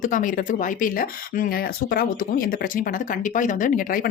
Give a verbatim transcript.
ஒத்துக்காமல் இருக்கிறதுக்கு வாய்ப்பே இல்லை. சூப்பராக ஒத்துக்கும், எந்த பிரச்சனையும் பண்ணாது. கண்டிப்பாக இதை வந்து நீங்கள் ட்ரை